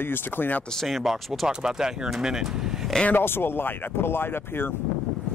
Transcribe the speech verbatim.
used to clean out the sandbox. We'll talk about that here in a minute. And also a light. I put a light up here